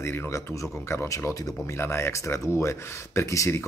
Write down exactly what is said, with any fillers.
di Rino Gattuso con Carlo Ancelotti dopo Milan Ajax tre a due, per chi si ricorda